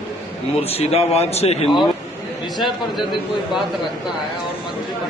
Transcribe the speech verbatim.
मुर्शिदाबाद से हिंदू विषय पर यदि कोई बात रखता है और मंत्री